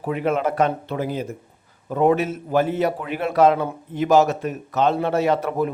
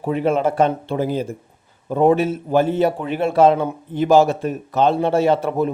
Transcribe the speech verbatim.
കുഴികൾ അടക്കാൻ തുടങ്ങിയത്. റോഡിൽ വലിയ കുഴികൾ കാരണം ഈ ഭാഗത്ത് കാൽനട യാത്ര പോലും